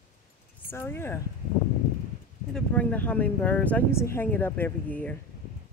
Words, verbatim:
So yeah, it'll bring the hummingbirds. I usually hang it up every year.